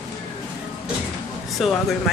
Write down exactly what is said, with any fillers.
So I go in my